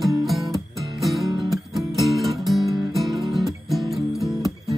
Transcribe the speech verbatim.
(no speech)